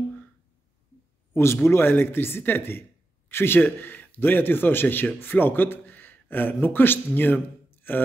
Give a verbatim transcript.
u zbulua elektriciteti. Kështu që doja t'i thoshe që flokët nuk është një